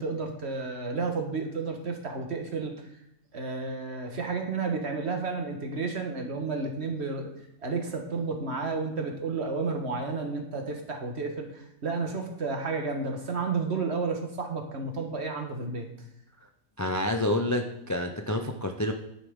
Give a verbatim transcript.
تقدر ت... لها تطبيق تقدر تفتح وتقفل. آه في حاجات منها بيتعمل لها فعلا انتجريشن، اللي هما الاثنين بي... اليكسا بتربط معاه وانت بتقول له اوامر معينه ان انت تفتح وتقفل. لا انا شفت حاجه جامده، بس انا عندي فضول الاول اشوف صاحبك كان مطبق ايه عنده في البيت. انا عايز اقول لك انت كمان فكرتني